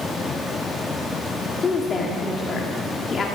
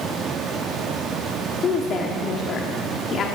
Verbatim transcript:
Who is there in the church?